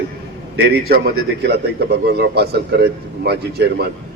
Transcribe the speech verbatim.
डेअरीच्या मध्ये देखील आता इथं भगवानराव पासलकर आहेत माजी चेअरमन,